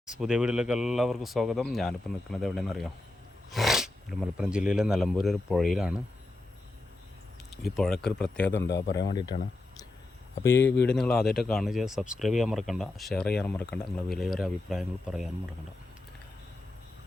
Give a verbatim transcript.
പുതിയ വീട്ടിലേക്ക് എല്ലാവർക്കും സ്വാഗതം. ഞാനിപ്പോൾ നിൽക്കുന്നത് എവിടെയെന്ന് അറിയാം, ഒരു മലപ്പുറം ജില്ലയിലെ നിലമ്പൂർ ഒരു പുഴയിലാണ്. ഈ പുഴക്കൊരു പ്രത്യേകത ഉണ്ട്, അത് പറയാൻ വേണ്ടിയിട്ടാണ്. അപ്പോൾ ഈ വീഡിയോ നിങ്ങൾ ആദ്യമായിട്ട് കാണുക, സബ്സ്ക്രൈബ് ചെയ്യാൻ മറക്കണ്ട, ഷെയർ ചെയ്യാൻ മറക്കണ്ട, നിങ്ങളുടെ വിലയേറിയ അഭിപ്രായങ്ങൾ പറയാനും മറക്കണ്ട.